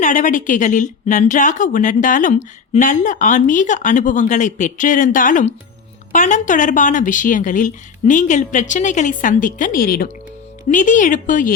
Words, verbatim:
நடவடிக்கைகளில் நன்றாக உணர்ந்தாலும் நல்ல ஆன்மீக அனுபவங்களை பெற்றிருந்தாலும் பணம் தொடர்பான விஷயங்களில் நீங்கள் பிரச்சனைகளை சந்திக்க நேரிடும். நிதி இழப்பு